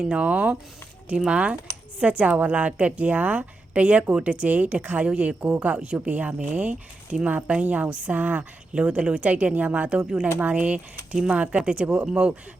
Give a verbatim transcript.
နော်ဒီမှာစัจ java လာကက်ပြတရက်ကိုတစ်ကြိမ်တစ်ခါရုပ်ရည်ကိုကောက်ယူပေးရမယ်ဒီမှာပန်းရောင်စားလို့တလို့ကြိုက်တဲ့နေရာမှာအသုံးပြုနိုင်ပါတယ်ဒီမှာကတ်တကြဖို့အမုတ်